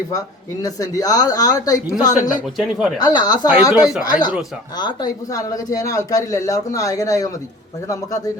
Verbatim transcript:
ഇന്നസെന്റ് ആ ആ ടൈപ്പ് സാധനങ്ങൾ അല്ല ആ ടൈപ്പ് സാധനങ്ങളൊക്കെ ചെയ്യാൻ ആൾക്കാരില്ല. എല്ലാവർക്കും നായക നായക മതി. പക്ഷെ നമുക്ക് അത്